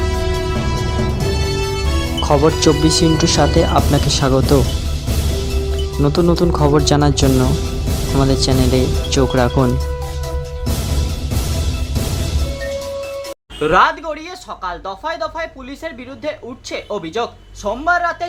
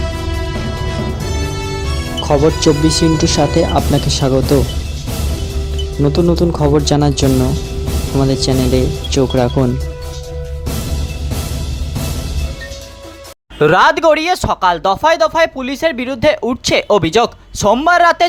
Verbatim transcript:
খবর চব্বিশ ইন্টুর সাথে আপনাকে স্বাগত। নতুন নতুন খবর জানার জন্য আমাদের চ্যানেলে চোখ রাখুন। রাত গড়িয়ে সকাল, দফায় দফায় পুলিশের বিরুদ্ধে উঠছে অভিযোগ। সোমবার রাতে